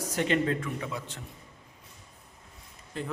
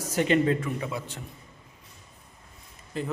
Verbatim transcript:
Second বেডরুমটা পাচ্ছেন।